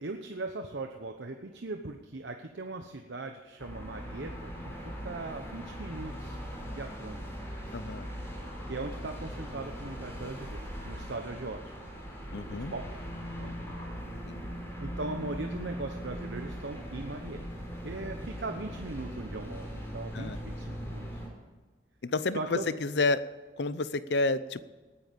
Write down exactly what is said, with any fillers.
Eu tive essa sorte, volto a repetir, porque aqui tem uma cidade que chama Marieta, que fica a vinte minutos de Atlanta, uhum. que é onde está concentrada a comunidade brasileira, no estado de Geórgia. Uhum. Bom, então a maioria dos negócios brasileiros estão em Marieta. É, fica a vinte minutos onde eu moro. Então, vinte, uhum. vinte minutos. Então sempre então, que você eu... quiser, como você quer, tipo,